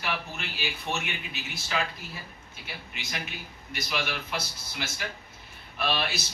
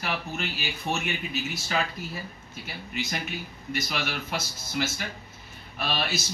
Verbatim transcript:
का पूरी एक फोर ईयर की डिग्री स्टार्ट की है, ठीक है, recently this was our first semester. इस